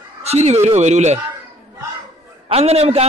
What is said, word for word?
ചിരി വരുമോ? വരൂലേ? അങ്ങനെ നമുക്ക്